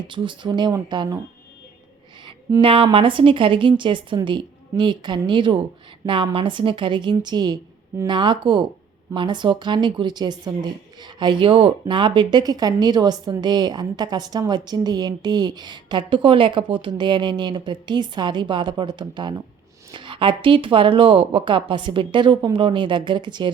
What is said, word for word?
చూస్తూనే ఉంటాను. నా మనసుని కరిగించేస్తుంది నీ కన్నీరు. నా మనసుని కరిగించి నాకు మనశోకాన్ని గురి చేస్తుంది. అయ్యో నా బిడ్డకి కన్నీరు వస్తుందే, అంత కష్టం వచ్చింది ఏంటి, తట్టుకోలేకపోతుంది అని నేను ప్రతిసారి బాధపడుతుంటాను. అతి త్వరలో ఒక పసిబిడ్డ రూపంలో నీ దగ్గరికి చేరు